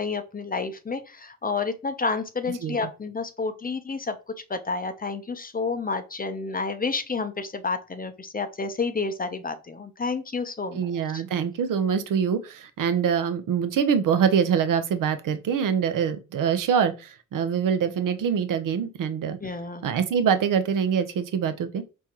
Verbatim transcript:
ही अपनी लाइफ में, और इतना ट्रांसपेरेंटली जी, आपने इतना स्पोर्टलीली सब कुछ बताया। Thank you so much, and I wish कि हम फिर से बात करें और फिर से आपसे ऐसे ही ढेर सारी बातें हों। थैंक यू सो या much. Thank you so much to you and मुझे भी बहुत ही अच्छा लगा आपसे बात करके and sure we will definitely meet again and या ऐसे ही बातें करते रहेंगे अच्छी-अच्छी बातों पे।